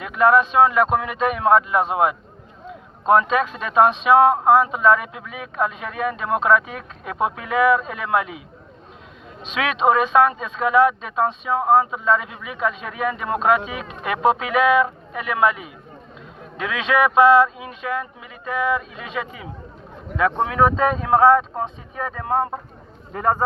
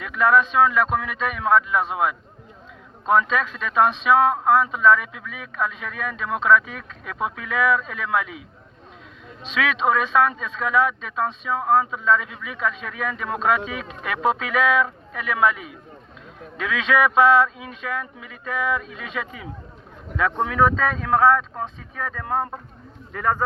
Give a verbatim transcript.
Déclaration de la communauté émirate de l'Azawad. Contexte des tensions entre la République algérienne démocratique et populaire et le Mali. Suite aux récentes escalades des tensions entre la République algérienne démocratique et populaire et le Mali, dirigée par une junte militaire illégitime, la communauté émirate constituée des membres de la